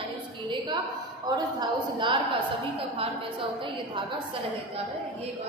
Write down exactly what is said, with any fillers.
यानी उस कीड़े का और उस धा उस लार का सभी का भार कैसा होता है, ये धागा सह लेता है। ये